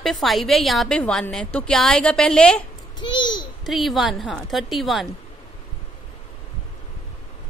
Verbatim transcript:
पे फाइव है, यहाँ पे वन है, तो क्या आएगा पहले? थ्री थ्री वन, हाँ थर्टी वन।